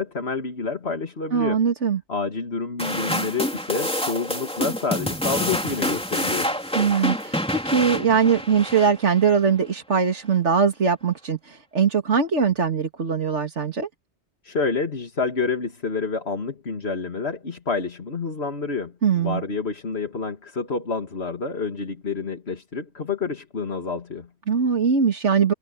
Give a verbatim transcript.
temel bilgiler paylaşılabiliyor. Ha, anladım. Acil durum bildirimleri ise çoğunlukla sadece sağlık ekibine gösteriliyor. Hmm. Peki yani hemşireler kendi aralarında iş paylaşımını daha hızlı yapmak için en çok hangi yöntemleri kullanıyorlar sence? Şöyle, dijital görev listeleri ve anlık güncellemeler iş paylaşımını hızlandırıyor. Hmm. Vardiya başında yapılan kısa toplantılarda öncelikleri netleştirip kafa karışıklığını azaltıyor. Aa, iyiymiş yani.